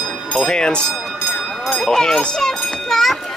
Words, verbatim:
Hold hands. Hold hands.